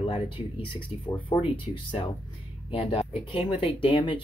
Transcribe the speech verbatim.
Latitude E sixty-four forty-two cell, and uh, it came with a damaged